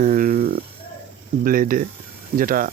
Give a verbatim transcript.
ব্লেডে, যেটা